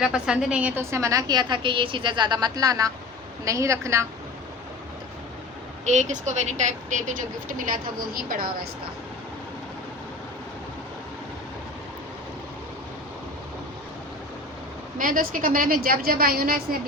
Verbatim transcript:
मेरा पसंद नहीं है तो उसने मना किया था कि ये चीज़ें ज़्यादा मत लाना, नहीं रखना। एक इसको वैलेंटाइन डे पे जो गिफ्ट मिला था वो ही पड़ा हुआ इसका। मैं तो इसके कमरे में जब जब आई हूँ ना, इसने